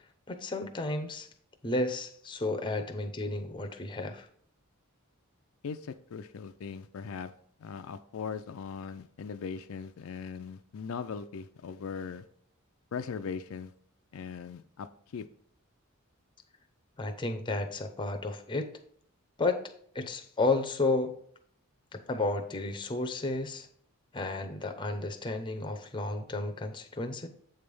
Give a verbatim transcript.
but sometimes less so at maintaining what we have. It's a crucial thing, perhaps, uh, a force on innovations and novelty over preservation and upkeep. I think that's a part of it, but it's also about the resources and the understanding of long term consequences.